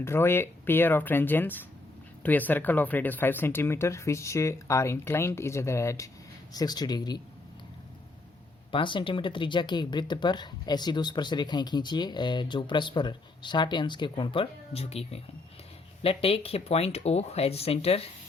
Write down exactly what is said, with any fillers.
Draw a pair of tangents to a circle of radius five centimeters which are inclined each other at sixty degree. पाँच centimetre त्रिज्या के वृत्त पर ऐसी दो स्पर्श रेखाएं खींचिए जो परस्पर साठ अंश के कोण पर झुकी हुई हों. Let take a point O as centre